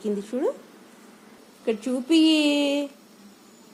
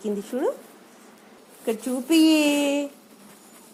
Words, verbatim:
కింది చూడు, ఇక్కడ చూపి.